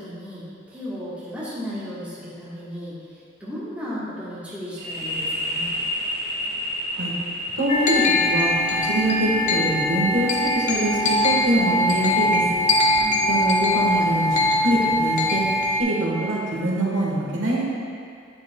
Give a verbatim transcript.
時に手を怪我しないようにするために、どんなことに注意したらいいですかね？はい。蓋を開けるときは、厚みをペットよりも連携をつけて作業すると手を守りやすいです。手も動かないようにしっかり固定して、切る道具が自分の方に向けない